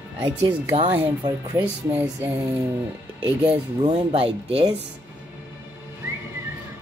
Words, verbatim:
I just got him for Christmas and it gets ruined by this.